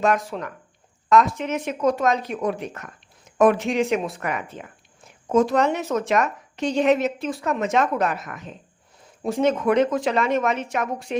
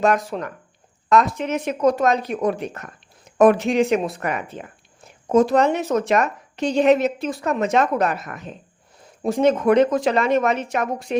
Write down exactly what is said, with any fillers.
बार सुना। आश्चर्य से कोतवाल की ओर देखा और धीरे से मुस्कुरा दिया। कोतवाल ने सोचा कि यह व्यक्ति उसका मजाक उड़ा रहा है। उसने घोड़े को चलाने वाली चाबुक से